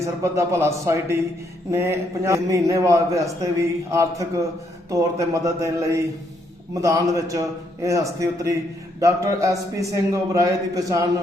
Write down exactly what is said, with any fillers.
ਸਰਬੱਤ ਦਾ ਭਲਾ ਸੁਸਾਇਟੀ ਨੇ ਪੰਜਾਹ ਮਹੀਨੇ ਵਾਸਤੇ ਵੀ ਆਰਥਿਕ ਤੌਰ ਤੇ ਮਦਦ ਦੇਣ ਲਈ ਮੈਦਾਨ ਵਿੱਚ ਇਹ ਹਸਤੀ ਉਤਰੀ। Doctor S P Singh Oberoi ਦੀ ਪਛਾਣ